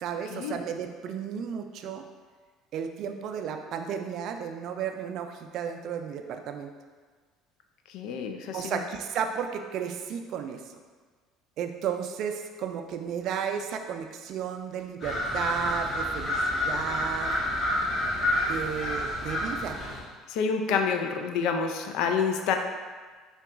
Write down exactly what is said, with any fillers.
¿sabes? Sí. O sea, me deprimí mucho el tiempo de la pandemia de no ver ni una hojita dentro de mi departamento. ¿Qué? O sea, o sí. sea quizá porque crecí con eso. Entonces, como que me da esa conexión de libertad, de felicidad, de, de vida. Si hay un cambio, digamos, al instante.